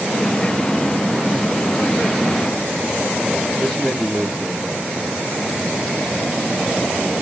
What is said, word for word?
This may be moved to the back.